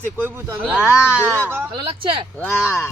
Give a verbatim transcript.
কইবো তো আমি ভালো লাগছে।